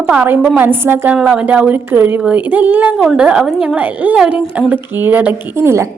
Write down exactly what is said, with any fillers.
പറയുമ്പോൾ മനസ്സിലാക്കാനുള്ള അവൻ്റെ ആ ഒരു കഴിവ്, ഇതെല്ലാം കൊണ്ട് അവൻ ഞങ്ങളെല്ലാവരും അങ്ങോട്ട് കീഴടക്കി. ഇനി